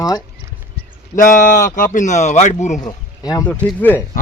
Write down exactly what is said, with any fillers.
હા લા કાપીને વાડ બુરું એમ તો ઠીક છે.